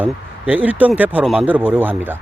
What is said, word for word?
일 등 대파로 만들어 보려고 합니다.